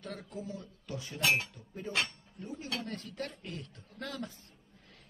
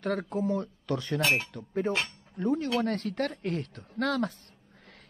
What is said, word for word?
mostrar cómo torsionar esto, pero lo único que van a necesitar es esto, nada más.